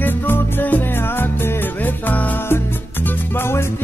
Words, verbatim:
que tú te dejaste besar bajo el